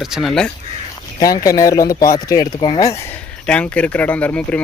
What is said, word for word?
பிரச்சனை இல்லை. டேங்கை நேரில் வந்து பார்த்துட்டு எடுத்துக்கோங்க. டேங்க் இருக்கிற இடம் தருமபுரி